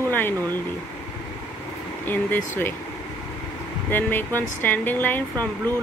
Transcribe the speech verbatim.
line only in this way. Then make one standing line from blue